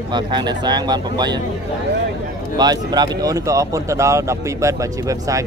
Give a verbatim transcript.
mà khang để sang ban phòng bay bài xem ra video nó có ổn từ đó đọc pi bed và chỉ website